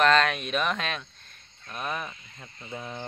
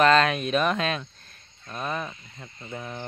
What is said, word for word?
hay gì đó ha. Đó